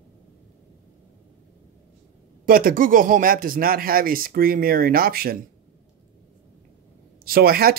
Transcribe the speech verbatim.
But the Google Home app does not have a screen mirroring option. So I had